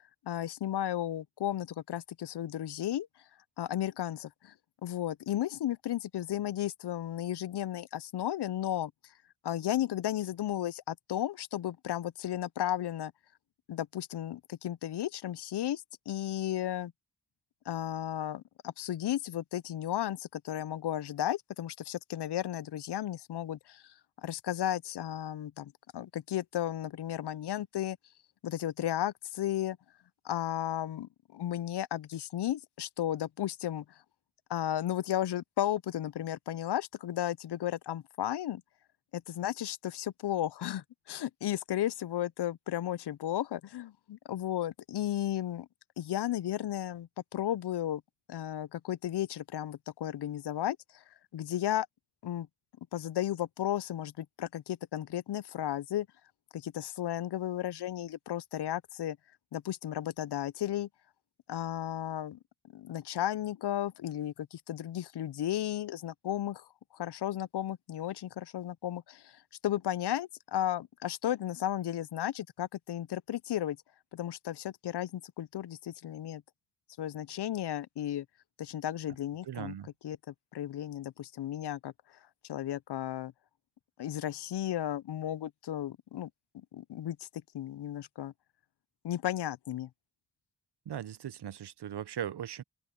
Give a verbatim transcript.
а, снимаю комнату как раз-таки у своих друзей, а, американцев. Вот. И мы с ними, в принципе, взаимодействуем на ежедневной основе, но а, я никогда не задумывалась о том, чтобы прям вот целенаправленно, допустим, каким-то вечером сесть и а, обсудить вот эти нюансы, которые я могу ожидать, потому что все-таки, наверное, друзья мне смогут рассказать ам, там к- какие-то, например, моменты, вот эти вот реакции, ам, мне объяснить, что, допустим, а, ну вот я уже по опыту, например, поняла, что когда тебе говорят I'm fine, это значит, что все плохо. И, скорее всего, это прям очень плохо. Вот. И м, я, наверное, попробую э, какой-то вечер прям вот такой организовать, где я м, позадаю вопросы, может быть, про какие-то конкретные фразы, какие-то сленговые выражения или просто реакции, допустим, работодателей, а, начальников или каких-то других людей, знакомых, хорошо знакомых, не очень хорошо знакомых, чтобы понять, а, а что это на самом деле значит и как это интерпретировать, потому что все-таки разница культур действительно имеет свое значение, и точно так же и для них там Определенно. какие-то проявления, допустим, меня как человека из России могут э, ну, быть такими немножко непонятными. Да, действительно, существует вообще очень